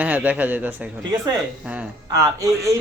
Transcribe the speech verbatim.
হ্যাঁ দেখা যাইতাছে এখন, ঠিক আছে। হ্যাঁ, আর এই